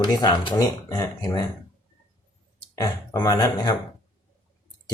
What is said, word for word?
ตัวที่สามตรงนี้นะฮะเห็นไหมอ่ะประมาณนั้นนะครับ